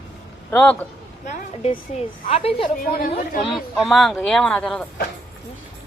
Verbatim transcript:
rogue disease Umang ఏమో నాకు తెలియదు